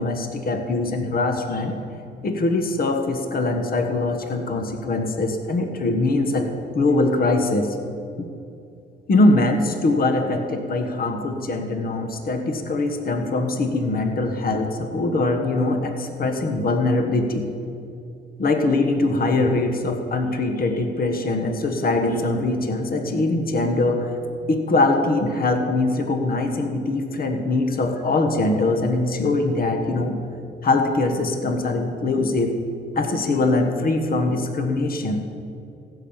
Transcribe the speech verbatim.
domestic abuse and harassment, it releases physical and psychological consequences, and it remains a global crisis. You know, men too are affected by harmful gender norms that discourage them from seeking mental health support or, you know, expressing vulnerability, like leading to higher rates of untreated depression and suicide in some regions. Achieving gender equality in health means recognizing the different needs of all genders and ensuring that, you know, healthcare systems are inclusive, accessible, and free from discrimination.